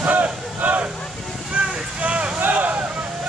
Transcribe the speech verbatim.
Hey, hey.